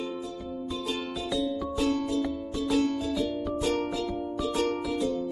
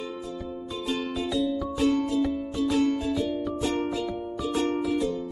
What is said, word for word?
(no speech)